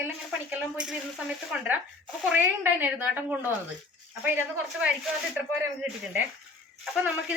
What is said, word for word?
എല്ലാം ഇങ്ങനെ പണിക്കെല്ലാം പോയിട്ട് വരുന്ന സമയത്ത് കൊണ്ടുവരാം. അപ്പോൾ കുറേ ഉണ്ടായിരുന്നു ഏട്ടൻ കൊണ്ടുപോകുന്നത്. അപ്പോൾ ഇതിനകത്ത് കുറച്ച് വാരിക്കും അത് ഇത്ര പോലെ നമുക്ക് കിട്ടിയിട്ടുണ്ടേ. അപ്പോൾ നമുക്കിത്